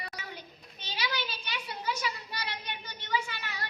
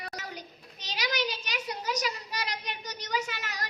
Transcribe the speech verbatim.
तेरा महिन्याच्या संघर्षानंतर अखेर तो दिवस आला.